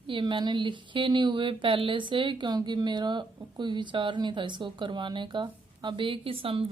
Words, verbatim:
ये मैंने लिखे नहीं हुए पहले से, क्योंकि मेरा कोई विचार नहीं था इसको करवाने का। अब एक ही सम